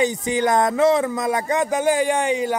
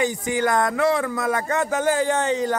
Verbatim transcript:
Si la norma la cata ley y la